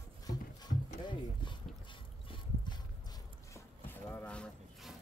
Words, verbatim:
Okay. Allora,